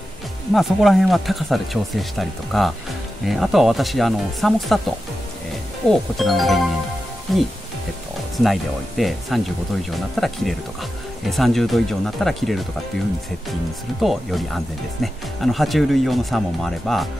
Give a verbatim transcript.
まあそこら辺は高さで調整したりとか、えー、あとは私あのサーモスタット、えー、をこちらの電源に、えっと、つないでおいてさんじゅうごど以上になったら切れるとか、えー、さんじゅうど以上になったら切れるとかっていう風にセッティングするとより安全ですね。あの爬虫類用のサーモンもあれば、